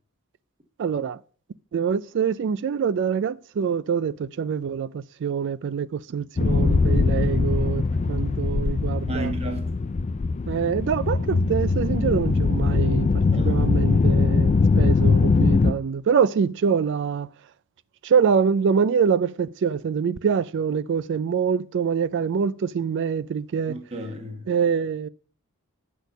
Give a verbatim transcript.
Allora, devo essere sincero, da ragazzo te l'ho detto, c'avevo la passione per le costruzioni, per i Lego, e per quanto riguarda... Minecraft. Eh, no, Minecraft, devo essere sincero, non ci ho mai particolarmente speso più di tanto. Però sì, c'ho la, c'ho la, la mania della perfezione, nel senso, mi piacciono le cose molto maniacali, molto simmetriche. Ok. eh,